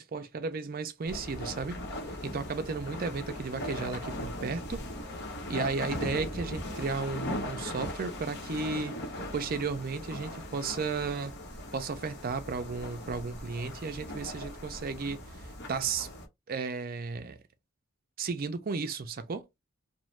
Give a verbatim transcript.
esporte cada vez mais conhecido, sabe? Então acaba tendo muito evento aqui de vaquejada aqui por perto. E aí a ideia é que a gente criar um, um software para que posteriormente a gente possa, possa ofertar para algum, para algum cliente e a gente ver se a gente consegue estar tá, é, seguindo com isso, sacou?